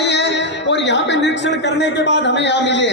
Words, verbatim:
और यहाँ पे निरीक्षण करने के बाद हमें यहाँ मिले